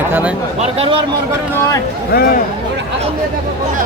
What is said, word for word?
এখানে